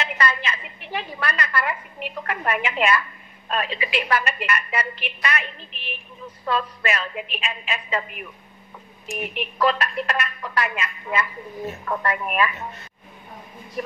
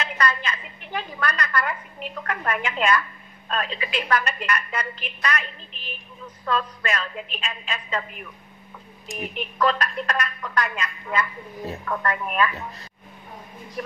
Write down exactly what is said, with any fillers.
ditanya Sydney-nya di mana, karena Sydney itu kan banyak ya, uh, gede banget ya, dan kita ini di New South Wales, jadi N S W di di kota, di tengah kotanya ya, di kotanya ya.